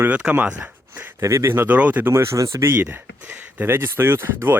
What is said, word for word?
Від КамАЗа. Та вибіг на дорогу, ти думаєш, що він собі їде. Та дістають двоє.